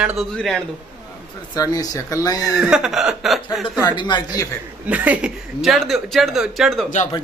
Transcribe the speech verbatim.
ਰਹਿਣ ਦੋ ਤੁਸੀਂ ਰਹਿਣ ਦੋ ਫਿਰ ਸਾਡੀਆਂ ਸ਼ਕਲਾਂ ਹੀ ਛੱਡ ਤੁਹਾਡੀ ਮਰਜ਼ੀ ਹੈ ਫਿਰ ਨਹੀਂ ਛੱਡ ਦਿਓ ਛੱਡ ਦਿਓ ਛੱਡ ਦਿਓ ਜਾ